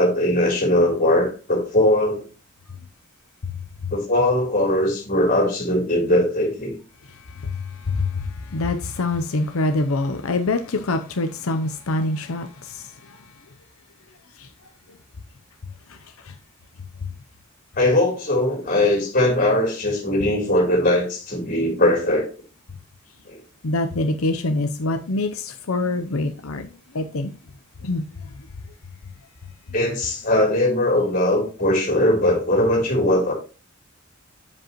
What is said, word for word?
at a national park. The fall, the fall colors were absolutely breathtaking. That sounds incredible. I bet you captured some stunning shots. I hope so. I spent hours just waiting for the lights to be perfect. That dedication is what makes for great art, I think. It's a labor of love for sure, but what about you? What